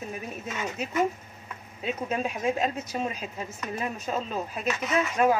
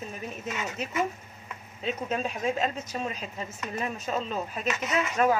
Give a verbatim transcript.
ما بين ايدينا وايديكم. ريكوا جنب حبايب قلبي تشموا ريحتها. بسم الله ما شاء الله، حاجه كده روعه.